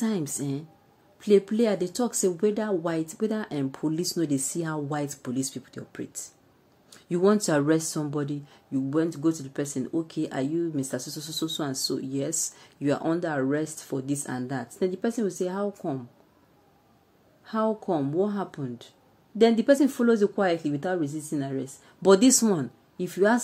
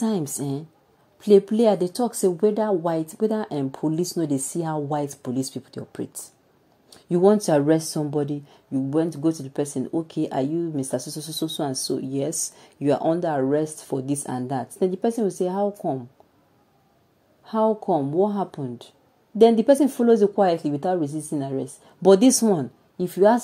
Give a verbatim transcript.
times eh play play at the talk say whether white whether um, police know they see how white police people they operate. You want to arrest somebody, you want to go to the person, okay, are you Mister So so so so so and so? Yes, you are under arrest for this and that. Then the person will say, how come? How come? What happened? Then the person follows you quietly without resisting arrest. But this one, if you ask